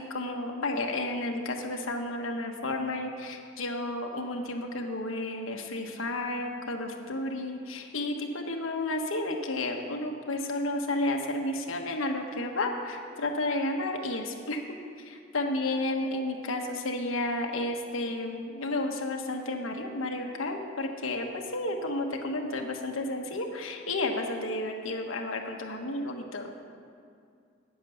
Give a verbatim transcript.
Como, vaya, en el caso que estábamos hablando de Fortnite, yo hubo un tiempo que jugué Free Fire, Call of Duty y tipos de juegos así de que uno pues solo sale a hacer misiones a lo que va, trata de ganar y eso. También en mi caso sería este, me gusta bastante Mario, Mario Kart, porque pues sí, como te comento, es bastante sencillo y es bastante divertido para jugar con tus amigos y todo.